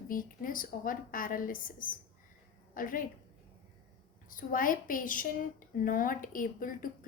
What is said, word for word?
weakness or paralysis. All right. So why patient not able to